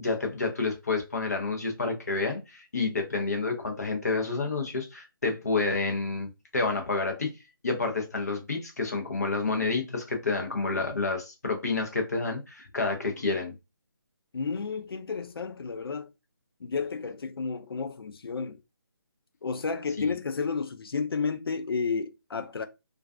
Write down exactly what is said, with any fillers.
ya, te, ya tú les puedes poner anuncios para que vean y dependiendo de cuánta gente vea sus anuncios, te pueden, te van a pagar a ti. Y aparte están los bits, que son como las moneditas que te dan, como la- las propinas que te dan cada que quieren. Mm, qué interesante, la verdad. Ya te caché cómo, cómo funciona. O sea que tienes Sí, que hacerlo lo suficientemente eh, atractivo